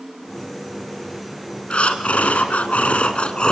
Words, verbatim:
(no speech)